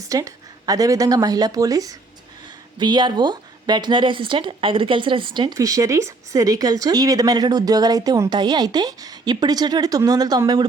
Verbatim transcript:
Assistant, అదేవిధంగా మహిళా police, VRO, veterinary assistant, agriculture assistant, fisheries, sericulture, ఈ విధమైనటువంటి ఉద్యోగాలు అయితే ఉంటాయి. అయితే ఇప్పుడు ఇచ్చినటువంటి తొమ్మిది వందల తొంభై మూడు